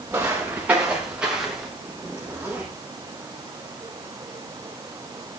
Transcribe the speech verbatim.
(no speech)